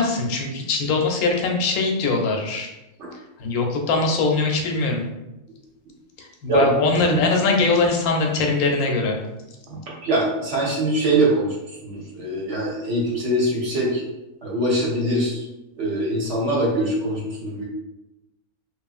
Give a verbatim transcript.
Çünkü içinde olması gereken bir şey diyorlar. Yani yokluktan nasıl olunuyor hiç bilmiyorum. Yani, onların en azından gay olan insanların terimlerine göre. Ya sen şimdi şeyle konuşmuşsundur. Ee, yani eğitim seviyesi yüksek, yani ulaşabilir e, insanlarla görüş konuşmuşsundur.